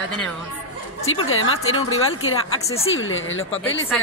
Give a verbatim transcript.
La tenemos. Sí, porque además era un rival que era accesible. Los papeles eran